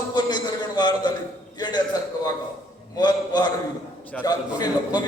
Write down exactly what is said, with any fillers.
जरगण वाढ झाली येण्यासारखं वागा मन वाढवी